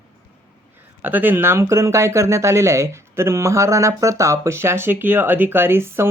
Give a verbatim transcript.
आता ते नामकरण काय करण्यात आलेलं आहे तर महाराणा प्रताप शासकीय अधिकारी